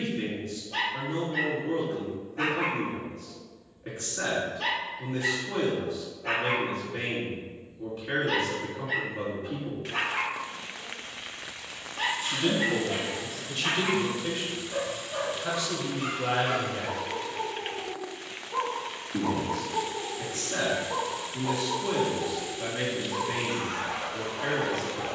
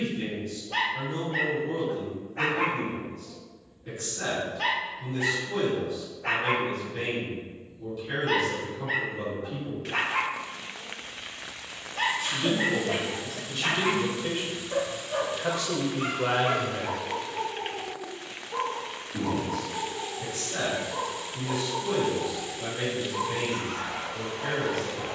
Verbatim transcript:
things are no more worldly than ugly ones, except when they spoil us by making us vain or careless of the comfort of other people. She didn't hold my hand, and she didn't look patient. Absolutely glad and ready. Ones, except when they spoil us by making us vain or careless of the